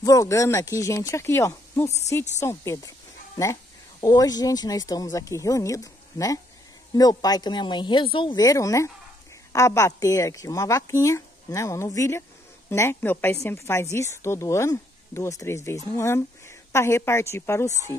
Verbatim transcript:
Vlogando aqui, gente, aqui, ó, no sítio São Pedro, né? Hoje, gente, nós estamos aqui reunidos, né? Meu pai e a minha mãe resolveram, né? Abater aqui uma vaquinha, né? Uma novilha, né? Meu pai sempre faz isso todo ano, duas, três vezes no ano, para repartir para os filhos.